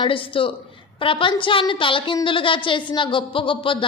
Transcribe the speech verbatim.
నడుస్తూ ప్రపంచాన్ని తలకిందులుగా చేసిన గొప్ప గొప్ప